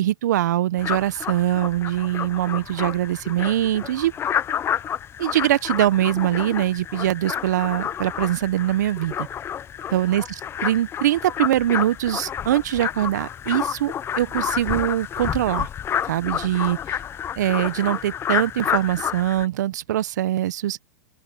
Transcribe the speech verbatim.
ritual, né, de oração, de momento de agradecimento e de e de gratidão mesmo ali, né, e de pedir a Deus pela pela presença dele na minha vida. Então nesses trin trinta primeiro minutos antes de acordar, isso eu consigo controlar, sabe, de, eh, de não ter tanta informação, tantos processos.